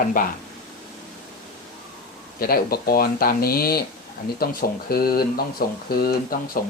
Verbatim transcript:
พันบาทจะได้อุปกรณ์ตามนี้อันนี้ต้องส่งคืนต้องส่งคืนต้องส่ง